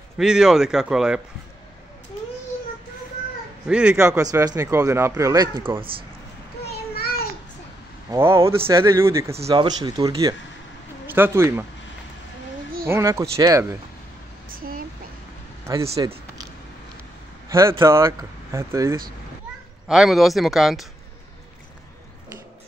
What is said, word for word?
Vidi ovdje kako je lepo. Vidi kako je sveštenik ovdje napravio letnjikovac. Tu je majica. O, ovdje sede ljudi kad se završi liturgija. Šta tu ima? Ovo neko ćebe. Ćebe. Ajde sedi. E tako, eto vidiš. Ajmo da ostavimo kantu.